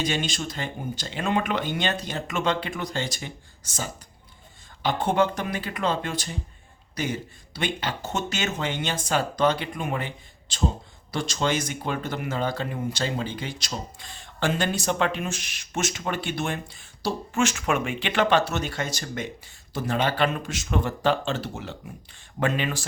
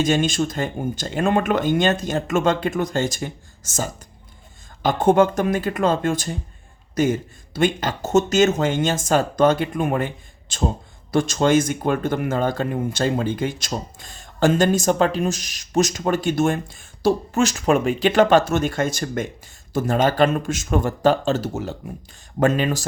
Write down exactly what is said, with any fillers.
જેની શું થાય ઊંચાઈ। એનો મતલબ અહીંયાથી આટલો ભાગ કેટલો થાય છે સાત। આખો ભાગ તમને કેટલો આપ્યો છે તેર। તો ભાઈ આખો તેર હોય અહીંયા સાત તો આ કેટલું મળે છ। તો છ ઇઝ ઇક્વલ ટુ તમને નળાકારની ઊંચાઈ મળી ગઈ છ। અંદરની સપાટીનું પૃષ્ઠફળ કીધું એમ તો પૃષ્ઠફળ ભાઈ કેટલા પાત્રો દેખાય છે બે। તો નળાકારનું પૃષ્ઠફળ વત્તા અર્ધગોલકનું બંનેનું